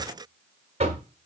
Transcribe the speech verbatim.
(no speech)